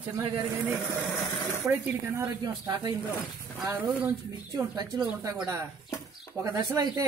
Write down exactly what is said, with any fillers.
చిన్న గారు కానీ ఎప్పుడైతే వీడికి అనారోగ్యం స్టార్ట్ అయిందో ఆ రోజు నుంచి నిత్యం టచ్లో ఉంటా కూడా ఒక దశలో అయితే